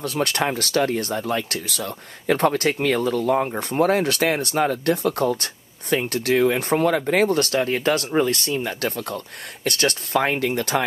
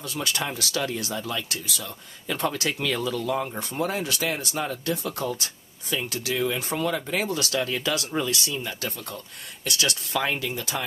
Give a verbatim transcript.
as much time to study as I'd like to, so it'll probably take me a little longer. From what I understand, it's not a difficult thing to do, and from what I've been able to study, it doesn't really seem that difficult. It's just finding the time